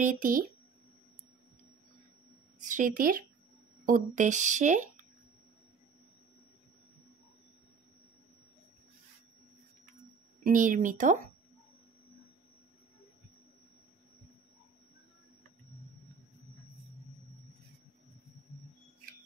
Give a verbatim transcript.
স্মৃতি স্মৃতির উদ্দেশ্যে নির্মিত